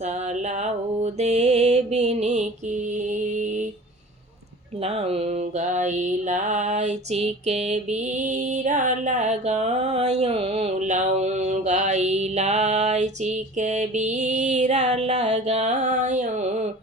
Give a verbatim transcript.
सालाउद्दीन की। लौंग इलायची के बीरा लगायो, लौंग इलायची के बीरा लगायो,